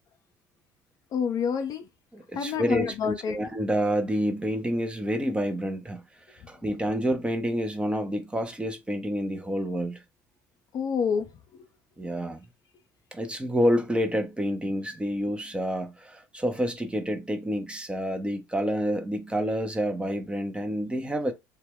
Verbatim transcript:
Oh, really? I've It's not very heard about expensive, it. and uh, the painting is very vibrant. The Tanjore painting is one of the costliest painting in the whole world. Oh, Yeah, it's gold-plated paintings. They use uh, sophisticated techniques. Uh, the color, the colors are vibrant, and they have a